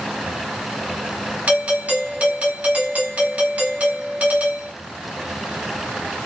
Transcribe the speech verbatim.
(no speech)